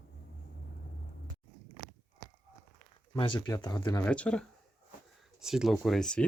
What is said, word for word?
Майже п'ята година вечора. Світло у курей світить.